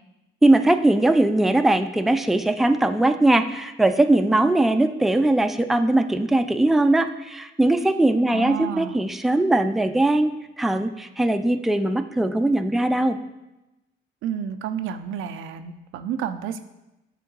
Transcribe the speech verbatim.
Khi mà phát hiện dấu hiệu nhẹ đó bạn thì bác sĩ sẽ khám tổng quát nha, rồi xét nghiệm máu nè, nước tiểu hay là siêu âm để mà kiểm tra kỹ hơn đó. Những cái xét nghiệm này á, giúp phát À, hiện sớm bệnh về gan, thận hay là di truyền mà mắt thường không có nhận ra đâu. ừm, công nhận là vẫn cần tới